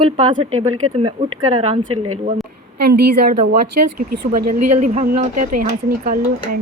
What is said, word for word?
बिल्कुल पास है टेबल के, तो मैं उठ कर आराम से ले लूँ। And these are the watches, क्योंकि सुबह जल्दी जल्दी भागना होता है तो यहाँ से निकाल लूँ। एंड